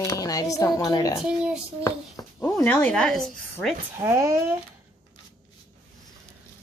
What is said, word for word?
And I just don't want her to... Ooh, Nelly, that is pretty.